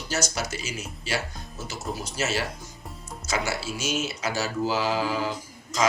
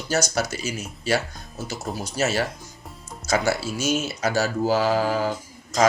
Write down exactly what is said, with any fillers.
rumusnya seperti ini ya. Untuk rumusnya ya, karena ini ada dua